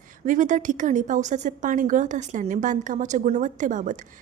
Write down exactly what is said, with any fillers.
विविध ठिकाणी पावसाचे पाणी गळत असल्याने बांधकामाच्या गुणवत्तेबाबत